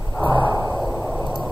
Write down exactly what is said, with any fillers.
(no speech)